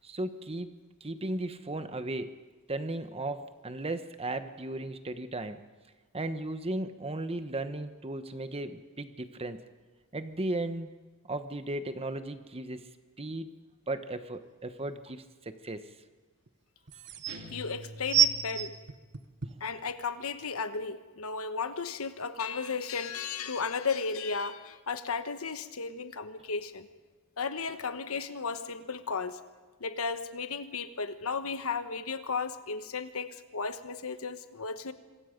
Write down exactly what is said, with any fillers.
So keep keeping the phone away, turning off unless app during study time, and using only learning tools make a big difference. At the end of the day, technology gives a speed, but effort, effort gives success. You explained it well, and I completely agree. Now I want to shift our conversation to another area. Our strategy is changing communication. Earlier, communication was simple calls, letters, meeting people. Now we have video calls, instant text, voice messages, virtual